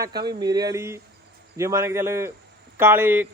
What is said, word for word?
ਅੱਖਾਂ ਵੀ ਮੇਰੇ ਵਾਲੀ ਜੇ ਮੰਨ ਕੇ ਚੱਲ ਕਾਲੇ